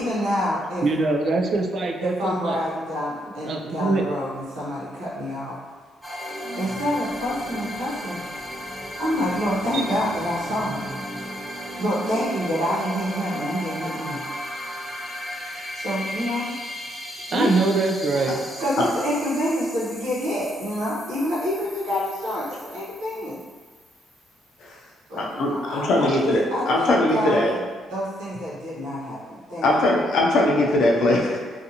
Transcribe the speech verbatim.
Even now, if, you know, that's just like if I'm riding down, uh, down the road and somebody cut me off, instead of fussing and cussing, I'm like, Lord, thank God that I saw him. Lord, thank you that I didn't hit him and he didn't hit me. So, you know. I know that's right. Because it's an inconvenience to get hit, you know. Even, even if you got insurance, it's an inconvenience. I'm, I'm trying to get to that. I'm trying to get to that. Those things that did not happen. Thank I'm trying. I'm trying to get to that place.